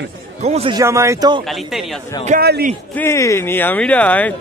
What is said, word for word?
¿Cómo se llama esto? Calistenia se llama. Calistenia, mirá, eh.